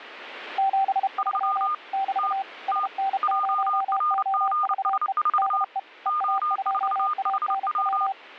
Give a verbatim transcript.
(no speech)